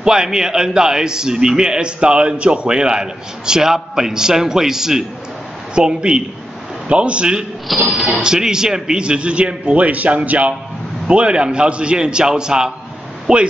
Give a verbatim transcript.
外面 N 到 S， 里面 S 到 N 就回来了，所以它本身会是封闭的。同时，直立线彼此之间不会相交，不会有两条直线交叉。为